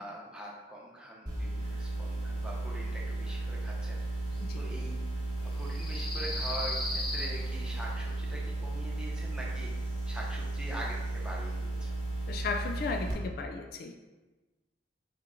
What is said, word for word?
ভাত কম খান, বিট কম খান বা প্রোটিনটা একটু বেশি করে খাচ্ছেন, তো এই প্রোটিন বেশি করে খাওয়ার ক্ষেত্রে কি শাকসবজিটা কি কমিয়ে দিয়েছেন নাকি শাকসবজি আগে থেকে বাড়িয়ে দিয়েছেন? শাকসবজি আগে থেকে বাড়িয়েছি।